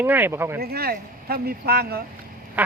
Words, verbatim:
ง่ายบ่เขางั้นง่ายๆถ้ามีฟางเหรออ่ะ